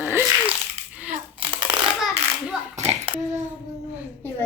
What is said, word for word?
Baba.